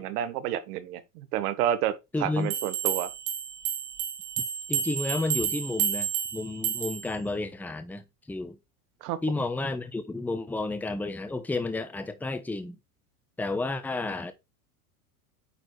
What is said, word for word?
งั้นได้มันก็ประหยัดเงินไงแต่มันก็จะขาดความเป็นส่วนตัวจริงๆแล้วมันอยู่ที่มุมนะมุมมุมการบริหารนะคิวที่มองง่ายมันอยู่มุมมองในการบริหารโอเคมันจะอาจจะใกล้จริงแต่ว่า